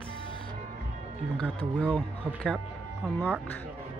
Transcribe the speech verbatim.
Even got the wheel hubcap unlocked.